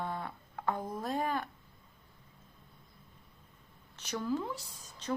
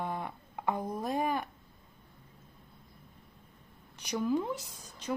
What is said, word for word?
Але чомусь, чомусь